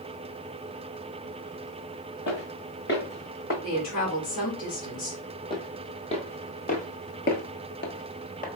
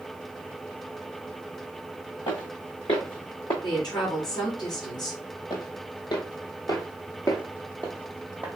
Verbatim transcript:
They had traveled some distance.